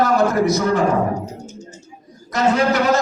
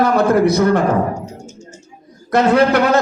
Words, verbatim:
मात्र विसरू नका, कारण हे तुम्हाला